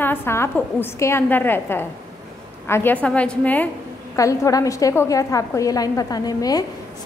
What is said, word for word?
सांप उसके अंदर रहता है। आ गया समझ में? कल थोड़ा मिस्टेक हो गया था आपको ये लाइन बताने में।